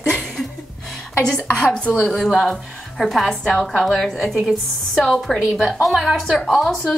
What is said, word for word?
I just absolutely love her pastel colors. I think it's so pretty, but oh my gosh, they're all so